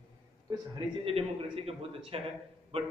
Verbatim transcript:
तो सारी चीज़ें डेमोक्रेसी के बहुत अच्छा है, बट